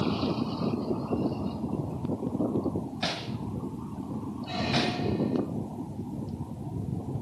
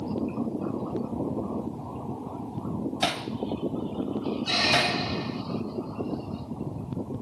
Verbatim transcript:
(no speech)